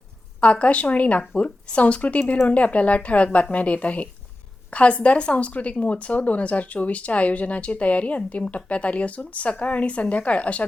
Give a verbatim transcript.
आकाशवाणी नागपूर संस्कृती भेलोंडे आपल्याला ठळक बातम्या देत आहे. खासदार सांस्कृतिक महोत्सव दोन हजार चोवीसच्या आयोजनाची तयारी अंतिम टप्प्यात आली असून सकाळ आणि संध्याकाळ अशा